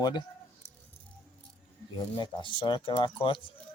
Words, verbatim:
de remettre à soeur qu'elle a côte.